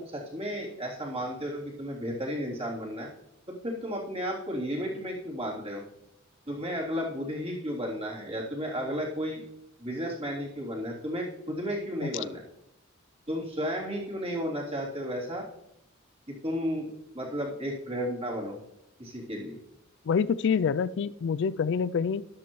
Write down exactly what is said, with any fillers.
सच में ऐसा मानते हो कि तुम्हें बेहतरीन इंसान बनना है, तो फिर तुम अपने आप को लिमिट में क्यों बांध रहे हो? तुम्हें अगला बुद्ध ही क्यों बनना है, या तुम्हें अगला कोई बिजनेसमैन ही क्यों बनना है? तुम्हें खुद में क्यों नहीं बनना है? तुम स्वयं ही क्यों नहीं होना चाहते हो वैसा कि तुम मतलब एक प्रेरणा बनो किसी के लिए? वही तो चीज है ना कि मुझे कहीं ना कहीं